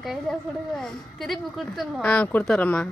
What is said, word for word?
கையில கொடுங்க திருப்பி கொடுத்துறோம். ஆ கொடுத்துறேம்மா.